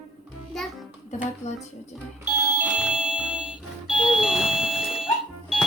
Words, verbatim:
Да. Давай платье одевай.